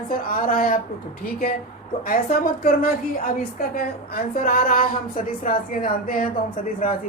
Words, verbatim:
Answer आ रहा है आपको तो ठीक है। तो ऐसा मत करना कि अब इसका आंसर आ रहा है, हम सदिश राशियां जानते हैं तो हम सदिश राशि